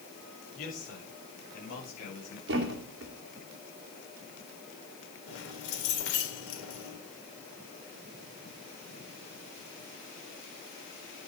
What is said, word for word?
Yes, son. And Moscow is in...